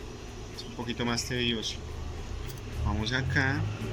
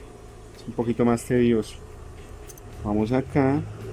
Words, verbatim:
Es un poquito más tedioso. Vamos acá.